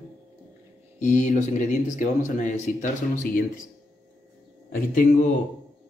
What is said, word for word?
Y los ingredientes que vamos a necesitar son los siguientes. Aquí tengo